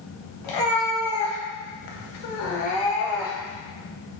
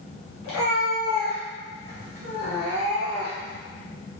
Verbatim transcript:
(no speech)